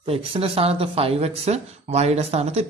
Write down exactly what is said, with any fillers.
അപ്പോൾ എക്സിന്റെ സ്ഥാനത്ത് ഫൈവ് എക്സ്, വൈയുടെ സ്ഥാനത്ത്